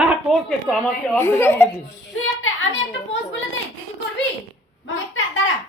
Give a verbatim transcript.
তোর কেক তো আমাকে অর্ধেক আমাকে দিস তুই একটা আমি একটা পোজ বলে দেই তুই করবি একটা দাঁড়া